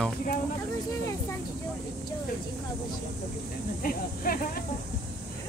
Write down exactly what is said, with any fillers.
他们现在上去就就已经快不行了。